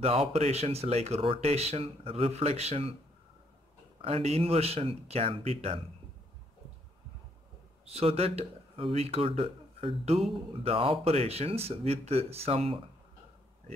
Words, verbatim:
the operations like rotation, reflection and inversion can be done, so that we could do the operations with some